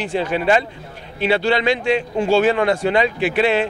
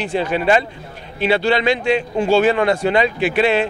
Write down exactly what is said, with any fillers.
en general y naturalmente un gobierno nacional que cree